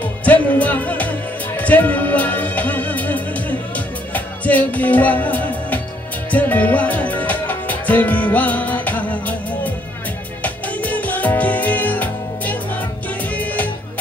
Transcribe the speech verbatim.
Tell me why, tell me why, tell me why, tell me why, tell me why.